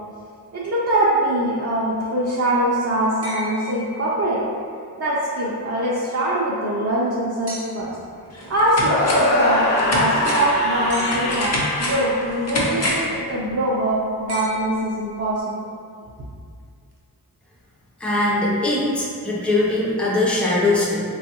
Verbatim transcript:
It looked at me uh, through shadow stars and said, Corporate, that's cute. Uh, let's start with the lunch and service first. Our structure has not one so the relationship with the blow of darkness is impossible. And it's recruiting other shadows too.